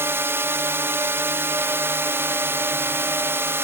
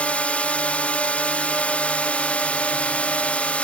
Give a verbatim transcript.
(no speech)